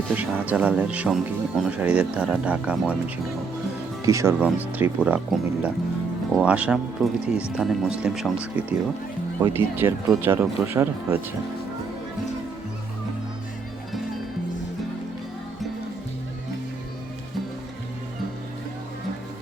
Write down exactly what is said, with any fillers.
শাহজালালের সঙ্গী অনুসারীদের দ্বারা ঢাকা, ময়মনসিংহ, কিশোরগঞ্জ, ত্রিপুরা, কুমিল্লা ও আসাম প্রভৃতি স্থানে মুসলিম সংস্কৃতি ও ঐতিহ্যের প্রচার ও প্রসার হয়েছে।